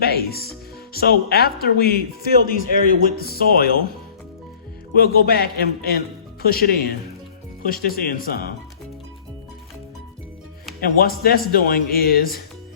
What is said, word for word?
base. So after we fill these areas with the soil, we'll go back and, and push it in. Push this in some. And what that's doing is